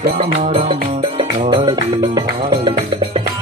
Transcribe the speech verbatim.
Ram Ram Hare Hare.